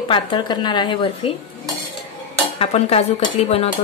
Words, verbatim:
पातळ करणार आहे बर्फी. आपण काजू कतली बनवतो